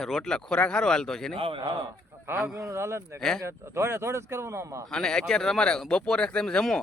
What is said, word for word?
રોટલા ખોરાક સારો હાલતો છે ને? અને અત્યારે તમારે બપોરે તમે જમો